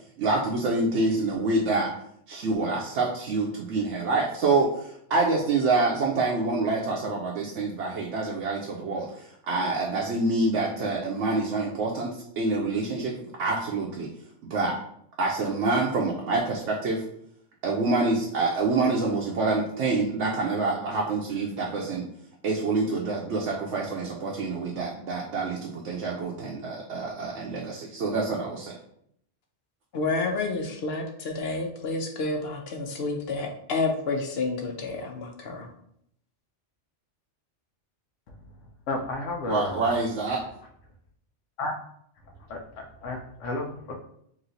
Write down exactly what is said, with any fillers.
You have to do certain things in a way that she will accept you to be in her life. So I just think that sometimes we won't lie to ourselves about these things, but hey, that's the reality of the world. Uh, does it mean that uh, a man is not important in a relationship? Absolutely. But as a man, from my perspective, a woman is uh, a woman is the most important thing that can ever happen to you if that person is willing to do, do a sacrifice for and support you in a way that that, that leads to potential growth and uh, uh, and legacy. So that's what I would say. Wherever you slept today, please go back and sleep there every single day, Amakara. Um, I have a, Why, why is that? I, I, I, hello.